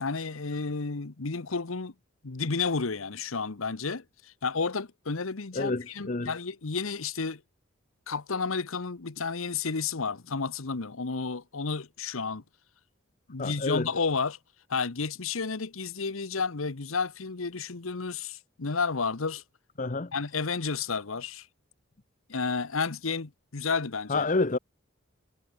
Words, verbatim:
Yani e, bilim kurgunun dibine vuruyor yani şu an bence. Yani orada önerebileceğim Evet, film evet. yani ye- yeni işte Kaptan Amerika'nın bir tane yeni serisi vardı. Tam hatırlamıyorum. Onu onu şu an Ha, vizyonda evet. o var. Ha, geçmişe yönelik izleyebileceğim ve güzel film diye düşündüğümüz neler vardır? Aha. Yani Avengers'lar var. Ee, Endgame güzeldi Ha, bence. evet.